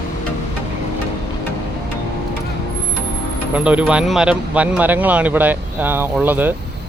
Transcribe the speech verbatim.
കണ്ട ഒരു വൻ മരം വൻ മരങ്ങളാണ് ഇവിടെ ഉള്ളത്.